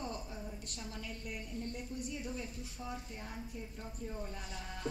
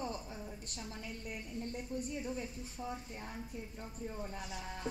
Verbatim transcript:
diciamo nelle, nelle poesie dove è più forte anche proprio la, la,